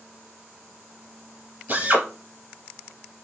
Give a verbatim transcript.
(no speech)